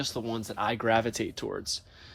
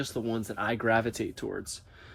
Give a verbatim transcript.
just the ones that I gravitate towards.